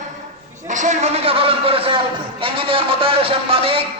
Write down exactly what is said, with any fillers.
বিশেষ ভূমিকা পালন করেছেন ইঞ্জিনিয়ার মোতাহার হোসেন মানিক।